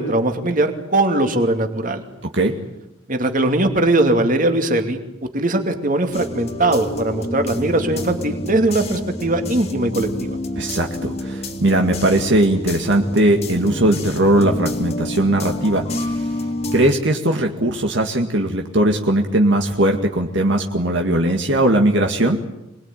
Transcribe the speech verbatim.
trauma familiar con lo sobrenatural. Ok. Mientras que Los niños perdidos de Valeria Luiselli utilizan testimonios fragmentados para mostrar la migración infantil desde una perspectiva íntima y colectiva. Exacto. Mira, me parece interesante el uso del terror o la fragmentación narrativa. ¿Crees que estos recursos hacen que los lectores conecten más fuerte con temas como la violencia o la migración?